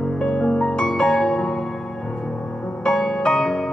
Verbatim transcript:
(no speech)